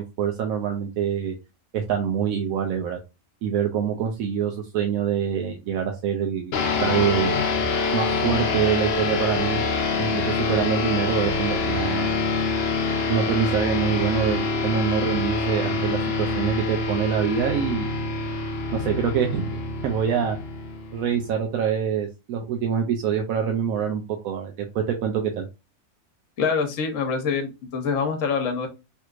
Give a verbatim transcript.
fuerza normalmente están muy iguales, ¿verdad? Y ver cómo consiguió su sueño de llegar a ser el estadio más fuerte de la historia para mí, incluso superando el primero, es una, un aprendizaje muy bueno de cómo no rendirse ante las situaciones que te pone la vida y no sé, creo que voy a revisar otra vez los últimos episodios para rememorar un poco, ¿verdad? Después te cuento qué tal. Claro, sí, me parece bien. Entonces vamos a estar hablando